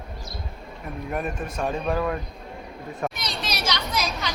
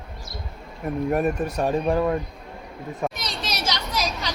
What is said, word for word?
निघाले तर साडेबारा वाजता.